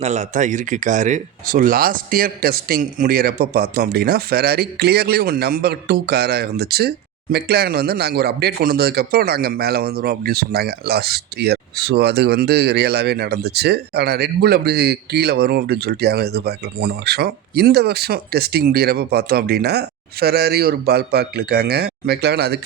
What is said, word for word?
நல்லா தான் இருக்குது car. So last year testing முடிகிறப்ப பார்த்தோம் அப்படின்னா ஃபெராரி கிளியர்லி ஒரு நம்பர் டூ காராக இருந்துச்சு. மெக்லாரன் வந்து நாங்கள் ஒரு அப்டேட் கொண்டு வந்ததுக்கப்புறம் நாங்கள் மேலே வந்துடும் அப்படின்னு சொன்னாங்க லாஸ்ட் இயர். ஸோ அது வந்து ரியலாகவே நடந்துச்சு. ஆனால் ரெட்புல் அப்படி கீழே வரும் அப்படின்னு சொல்லிட்டு யாரும் எதிர்பார்க்கல மூணு வருஷம். இந்த வருஷம் டெஸ்டிங் முடிகிறப்ப பார்த்தோம் அப்படின்னா ஃபெராரி ஒரு பால் பார்க் இருக்காங்க, மெக்லாரன் அதுக்கு